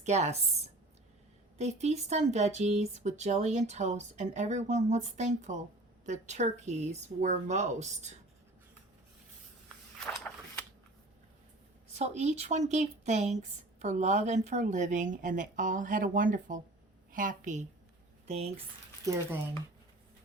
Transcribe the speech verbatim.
guests. They feast on veggies with jelly and toast, and everyone was thankful. The turkeys were most. So each one gave thanks for love and for living, and they all had a wonderful, happy Thanksgiving.